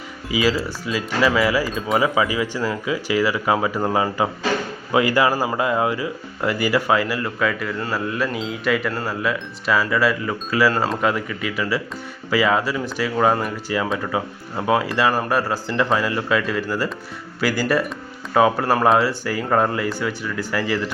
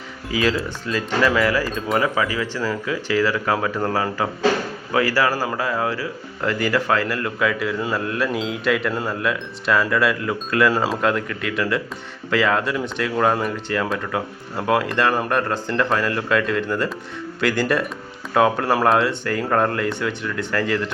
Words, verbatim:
ഈ ഒരു സ്ലിറ്റിൻ്റെ മേലെ ഇതുപോലെ പടി വെച്ച് നിങ്ങൾക്ക് ചെയ്തെടുക്കാൻ പറ്റുന്നതാണ് കേട്ടോ. അപ്പോൾ ഇതാണ് നമ്മുടെ ആ ഒരു ഇതിൻ്റെ ഫൈനൽ ലുക്കായിട്ട് വരുന്നത്. നല്ല നീറ്റായിട്ട് തന്നെ നല്ല സ്റ്റാൻഡേർഡായിട്ട് ലുക്കിൽ തന്നെ നമുക്കത് കിട്ടിയിട്ടുണ്ട്. അപ്പോൾ യാതൊരു മിസ്റ്റേക്കും കൂടാതെ നിങ്ങൾക്ക് ചെയ്യാൻ പറ്റും കേട്ടോ. അപ്പോൾ ഇതാണ് നമ്മുടെ ഡ്രസ്സിൻ്റെ ഫൈനൽ ലുക്കായിട്ട് വരുന്നത്. അപ്പോൾ ഇതിൻ്റെ ടോപ്പിൽ നമ്മൾ ആ ഒരു സെയിം കളർ ലേസ് വെച്ചിട്ട് ഡിസൈൻ ചെയ്തിട്ടുണ്ട്.